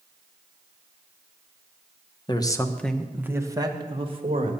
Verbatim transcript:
There's something the effect of a forum